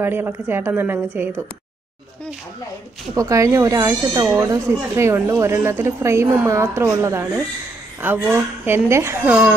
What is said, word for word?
പരിപാടികളൊക്കെ ചേട്ടൻ തന്നെ അങ്ങ് ചെയ്തു. അപ്പോൾ കഴിഞ്ഞ ഒരാഴ്ചത്തെ ഓർഡേഴ്സ് ഇത്രയുണ്ട്. ഒരെണ്ണത്തിൽ ഫ്രെയിം മാത്രം ഉള്ളതാണ്. അപ്പോൾ എൻ്റെ